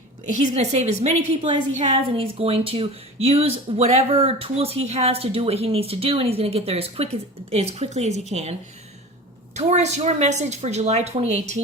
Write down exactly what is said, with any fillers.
He's going to save as many people as he has, and he's going to use whatever tools he has to do what he needs to do, and he's going to get there as quick as, as quickly as he can. Taurus, your message for July twenty eighteen